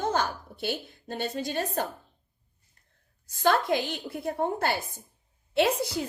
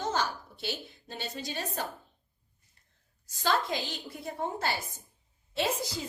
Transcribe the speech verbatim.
ao lado, ok? Na mesma direção. Só que aí, o que que acontece? Esse x